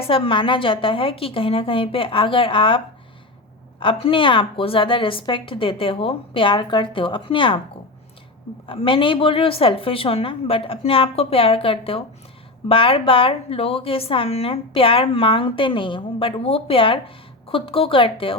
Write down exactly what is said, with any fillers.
ऐसा माना जाता है कि कहीं ना कहीं पे अगर आप अपने आप को ज़्यादा रिस्पेक्ट देते हो, प्यार करते हो अपने आप को, मैं नहीं बोल रही हूँ सेल्फिश होना, बट अपने आप को प्यार करते हो, बार बार लोगों के सामने प्यार मांगते नहीं हो, बट वो प्यार खुद को करते हो,